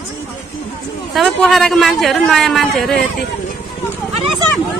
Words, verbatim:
सबै पोखराको मान्छेहरू नयाँ मान्छेहरू यति